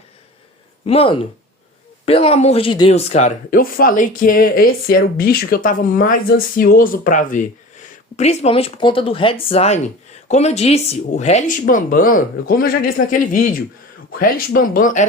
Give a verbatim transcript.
Mano, pelo amor de Deus, cara. Eu falei que esse era o bicho que eu tava mais ansioso pra ver. Principalmente por conta do redesign. Como eu disse, o Hellish Bambam, como eu já disse naquele vídeo, o Hellish Bambam era